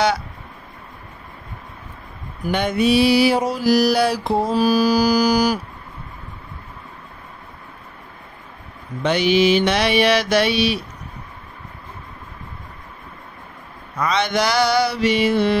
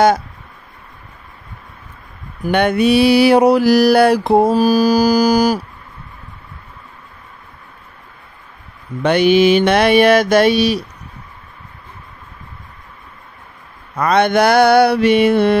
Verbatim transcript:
نذير لكم بين يدي عذاب